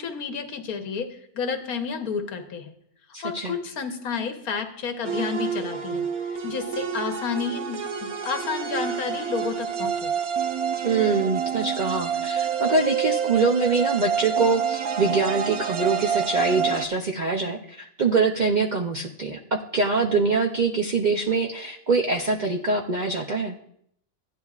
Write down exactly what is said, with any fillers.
Social media के जरिए गलतफहमियां दूर करते हैं। और सच है। कुछ संस्थाएं फैक्ट चेक अभियान भी चलाती हैं जिससे आसानी आसान जानकारी लोगों तक पहुंचे। हुँ, सच कहा। अगर देखिए स्कूलों में भी ना बच्चे को विज्ञान की खबरों की सच्चाई जाँचना सिखाया जाए, तो गलतफ़हमियाँ कम हो सकती हैं। अब क्या दुनिया के किसी देश में कोई ऐसा तरीका अपनाया जाता है?